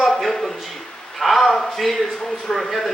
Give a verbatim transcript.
배웠던지 다 죄를 성수를 해야 되는